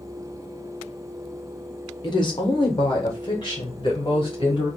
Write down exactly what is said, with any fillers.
It is only by a fiction that most indoor